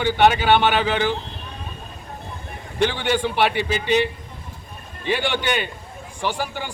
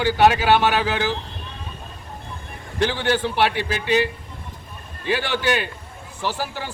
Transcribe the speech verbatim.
తారక రామారావు గారు తెలుగుదేశం పార్టీ పెట్టి ఏదైతే స్వతంత్రం